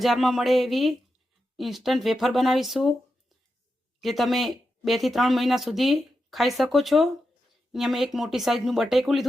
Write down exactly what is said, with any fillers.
બજારમાં મળે એવી ઇન્સ્ટન્ટ વેફર બનાવીશું જે તમે બે થી ત્રણ મહિના સુધી ખાઈ શકો છો। અહીંયા મેં એક મોટી સાઈઝનું બટેકું લીધું।